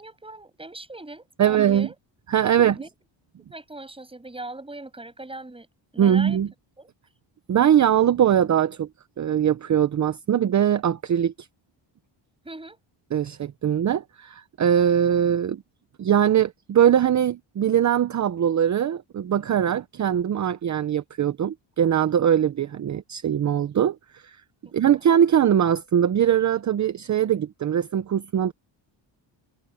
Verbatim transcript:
yapıyorum demiş miydin sen Evet. bir? Ha, Ne evet. çizmekten hoşlanıyorsun ya da yağlı boya mı, kara kalem mi? Hı Neler hı. yapıyorsun? Ben yağlı boya daha çok e, yapıyordum aslında. Bir de akrilik Hı hı. e, şeklinde. E, Yani böyle hani bilinen tabloları bakarak kendim a- yani yapıyordum. Genelde öyle bir hani şeyim oldu. Yani kendi kendime aslında bir ara tabii şeye de gittim. Resim kursuna